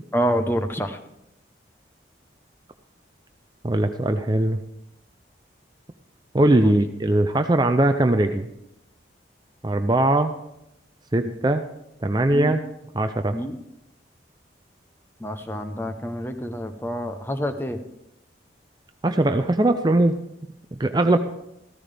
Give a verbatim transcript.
اه دورك صح. أقول لك سؤال حلو. قول لي الحشرة عندها كام رجل؟ أربعة، ستة، تمانية، عشرة. مم. عشرة عندها كام رجل؟ أربعة. حشرة إيه؟ عشرة. الحشرات في العموم أغلب